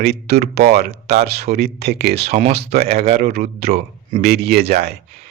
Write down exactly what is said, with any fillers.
মৃত্যুর পর তার শরীর থেকে সমস্ত এগারো রুদ্র বেরিয়ে যায়